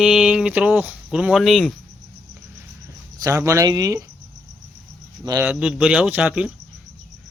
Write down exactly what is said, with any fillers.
મિત્રો good morning ચા બનાવી દઈએ દૂધ ભરી આવું ચા પીને